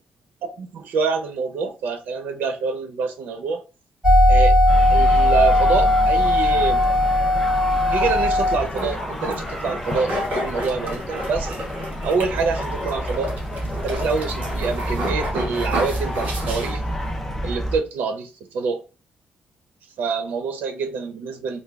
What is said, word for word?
شوية عن الموضوع فخلينا نرجع شوية لدراسة الموضوع. الفضاء أي جيجا أنا نفسي أطلع الفضاء، أنت نفسك تطلع الفضاء، الموضوع ممتع بس أول حاجة عشان تطلع الفضاء أنت بتلوث البيئة بكمية العوادم بتاعت الصواريخ اللي بتطلع دي في الفضاء، فالموضوع سيء جدا بالنسبة